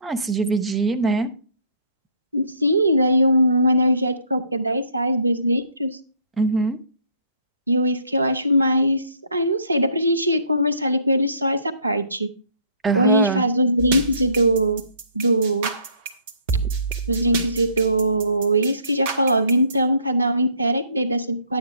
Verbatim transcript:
Ah, se dividir, né? Sim, daí um, um energético é o quê? dez reais, dois litros. Uhum. E o uísque eu acho mais. Ai, não sei, dá pra gente conversar ali com ele só essa parte. Ou a gente Aham. faz dos drinks e do. do dos drinks e do uísque, já falou, então cada um inteira, e daí dessa de